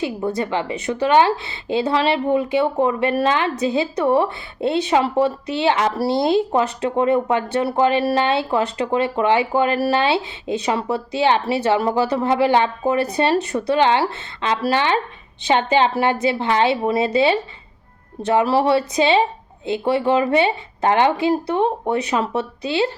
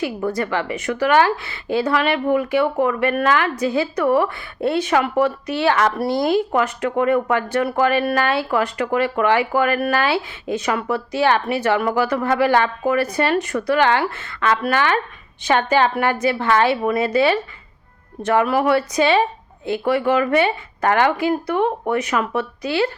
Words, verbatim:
ঠিক বুঝে পাবে। সুতরাং এ ধরনের ভুল কেউ করবেন না। যেহেতু এই সম্পত্তি আপনি কষ্ট করে উপার্জন করেন নাই, কষ্ট করে ক্রয় করেন নাই, এই সম্পত্তি আপনি জন্মগতভাবে লাভ করেছেন। সুতরাং আপনার সাথে আপনার যে ভাই বোনেদের জন্ম হয়েছে একই গর্ভে, তারাও কিন্তু ওই সম্পত্তির